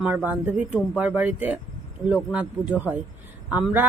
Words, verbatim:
আমার বান্ধবী টুম্পার বাড়িতে লোকনাথ পুজো হয়। আমরা